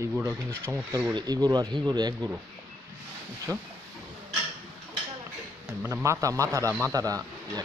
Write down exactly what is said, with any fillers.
এই গরুটা কিন্তু চমৎকার গরু, এই গরু আর এই গরু এক গরু, বুঝছো? মানে মাথা মাথারা মাথারা